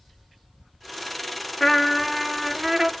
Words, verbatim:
(no speech)